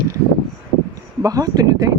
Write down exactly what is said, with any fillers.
Багато людей